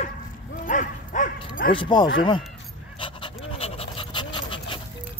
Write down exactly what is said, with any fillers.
我是不好吃吗？